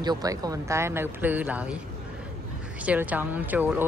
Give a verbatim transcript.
dục ấy còn tay nơi plư lại chơi trong chùa